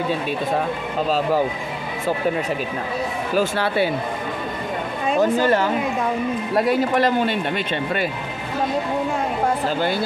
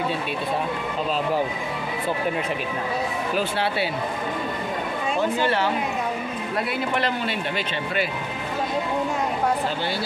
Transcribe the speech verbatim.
Diyan dito sa kababaw. Softener sa gitna. Close natin. On nyo lang. Lagay nyo pala muna yung damit, syempre. Lamot muna. Sabay nyo.